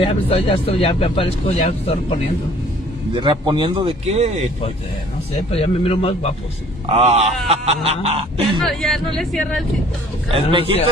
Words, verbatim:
Ya, estoy, ya, estoy, ya me aparezco, ya me estoy reponiendo. ¿De reponiendo de qué? Pues de, no sé, pero ya me miro más guapo. Sí. Ah. Ah. Ya, no, ya no le cierra el cinturón. Es mejito.